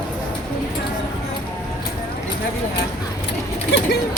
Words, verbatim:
ดีไหมพี่คะ